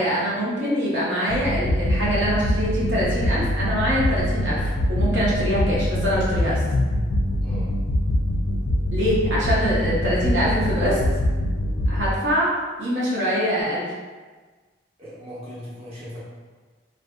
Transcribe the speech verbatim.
أنا ممكن يبقى معايا ال الحاجة اللي أنا هاشتريها دي بتلاتين ألف، أنا معايا التلاتين ألف وممكن أشتريها كاش، بس أنا باشتريها قسط. إمم. ليه؟ عشان التلاتين ألف في القسط هادفع قيمة شرائية أقل. ممكن تكوني شايفة